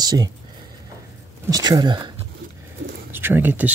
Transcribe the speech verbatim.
Let's see. Let's try to let's try to get this